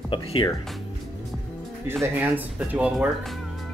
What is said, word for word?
up here. These are the hands that do all the work.